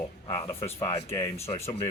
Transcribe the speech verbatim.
uh, the first five games. So if somebody